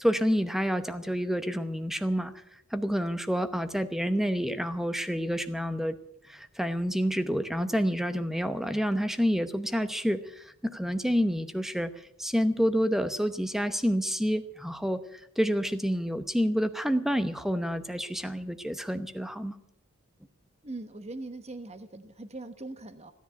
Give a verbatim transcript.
做生意它要讲究一个这种名声嘛，它不可能说啊，在别人那里，然后是一个什么样的返佣金制度，然后在你这儿就没有了，这样他生意也做不下去。那可能建议你就是先多多的搜集一下信息，然后对这个事情有进一步的判断以后呢，再去想一个决策，你觉得好吗？嗯，我觉得您的建议还是很很非常中肯的哦。